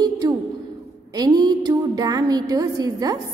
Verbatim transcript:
two. Any two diameters is the